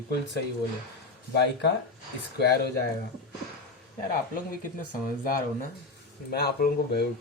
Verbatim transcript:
बिल्कुल सही बोले, बाई का स्क्वायर हो जाएगा। यार आप लोग भी कितने समझदार हो ना, मैं आप लोगों को